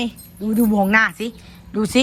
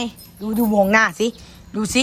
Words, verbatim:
ดูดูวงหน้าสิดูสิ